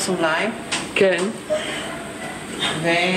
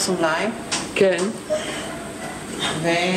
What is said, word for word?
אולי. כן. ו...